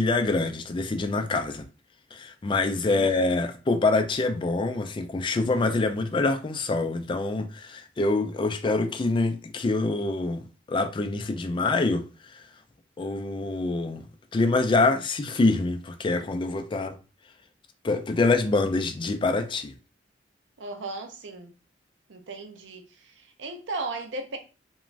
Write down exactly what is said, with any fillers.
filha grande, está decidindo a casa. Mas é, pô, Paraty é bom, assim, com chuva, mas ele é muito melhor com sol. Então, eu, eu espero que, no- que eu, lá pro início de maio o clima já se firme, porque é quando eu vou estar pelas bandas de Paraty. Aham, sim. Entendi. Então, aí depende.